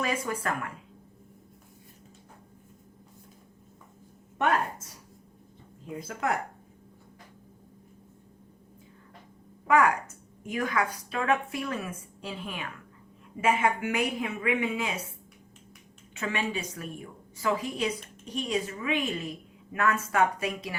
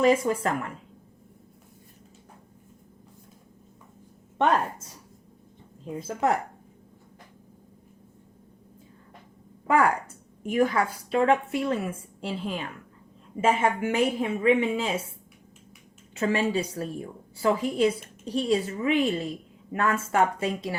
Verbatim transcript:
is with someone. But, here's a but. But you have stirred up feelings in him that have made him reminisce tremendously you. So he is he is really nonstop thinking